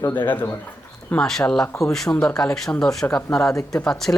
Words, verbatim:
কেউ দেখাতে পারে। মাশাআল্লাহ, খুবই সুন্দর কালেকশন দর্শক আপনারা দেখতে পাচ্ছিলেন।